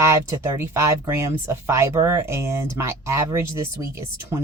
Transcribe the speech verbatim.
to thirty-five grams of fiber, and my average this week is twenty